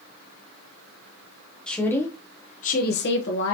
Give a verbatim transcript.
Should he? Should he save the life